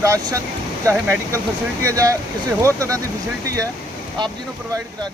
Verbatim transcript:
ration ਚਾਹੇ medical facility ਹੈ ਜਾਂ ਕਿਸੇ ਹੋਰ ਤਰ੍ਹਾਂ ਦੀ ਫੈਸਿਲਿਟੀ ਹੈ ਆਪ ਜੀ ਨੂੰ ਪ੍ਰੋਵਾਈਡ ਕਰਾ